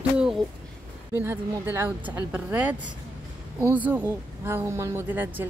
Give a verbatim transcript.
deux euros. بين هذا الموديل عاود تاع البراد onze euros. ها هما الموديلات ديال